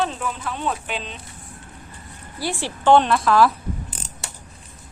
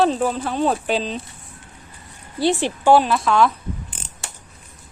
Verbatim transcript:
ต้นรวมทั้งหมดเป็นยี่สิบต้นนะคะ